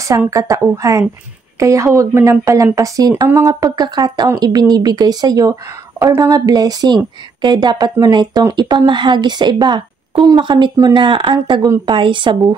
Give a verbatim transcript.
sangkatauhan. Kaya huwag mo nang palampasin ang mga pagkakataong ibinibigay sa iyo or mga blessing. Kaya dapat mo na itong ipamahagi sa iba kung makamit mo na ang tagumpay sa buhay.